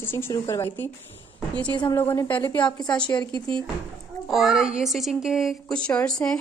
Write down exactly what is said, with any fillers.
Stitching शुरू करवाई थी। ये चीज़ हम लोगों ने पहले भी आपके साथ शेयर की थी। और ये स्टिचिंग के कुछ शर्ट्स हैं